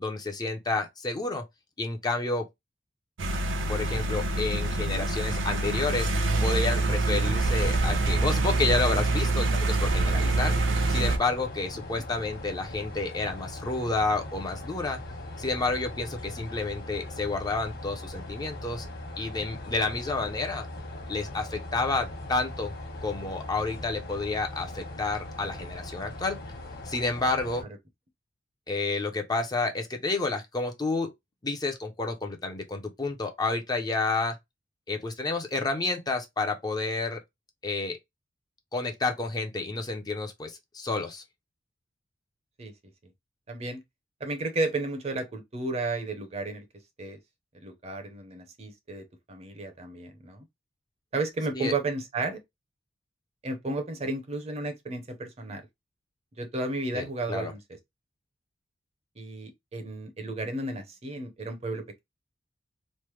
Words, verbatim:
donde se sienta seguro. Y en cambio, por ejemplo, en generaciones anteriores podrían referirse a que, vos supongo que ya lo habrás visto, tampoco es por generalizar, sin embargo, que supuestamente la gente era más ruda o más dura. Sin embargo, yo pienso que simplemente se guardaban todos sus sentimientos y de, de la misma manera les afectaba tanto como ahorita le podría afectar a la generación actual. Sin embargo, Claro. eh, lo que pasa es que te digo, la, como tú dices, concuerdo completamente con tu punto. Ahorita ya, eh, pues tenemos herramientas para poder eh, conectar con gente y no sentirnos pues solos. Sí, sí, sí. También también creo que depende mucho de la cultura y del lugar en el que estés, el lugar en donde naciste, de tu familia también, ¿no? ¿Sabes qué me Sí, pongo a pensar? Me pongo a pensar incluso en una experiencia personal. Yo toda mi vida he sí, jugado claro. baloncesto y en el lugar en donde nací en era un pueblo pequeño.